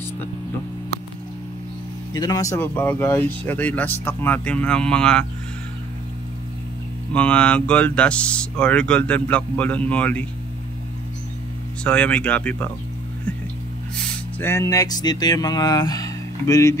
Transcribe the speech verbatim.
Tatlo. Dito naman sa baba guys, ito yung last stock natin ng mga mga gold dust or golden block balloon molly. So yan, may gapi pa oh. So yan, next dito yung mga